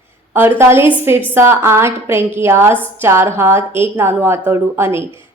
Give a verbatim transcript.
અડતાલીસ ફીટ આઠ પ્રેન્કિયાસ, ચાર હાથ, એક નાનું આંતરડું અને